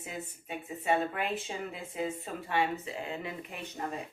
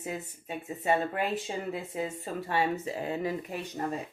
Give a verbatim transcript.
This is like the celebration. This is sometimes an indication of a